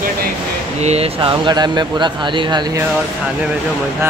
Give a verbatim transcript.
ये शाम का टाइम में पूरा खाली खाली है और खाने में जो मज़ा